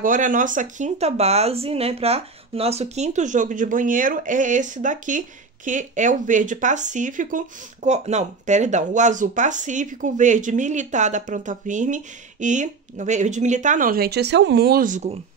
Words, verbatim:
Agora a nossa quinta base, né, para o nosso quinto jogo de banheiro é esse daqui, que é o verde pacífico, não, perdão, o azul pacífico, o verde militar da Pronta Firme e, não, verde militar não, gente, esse é o musgo.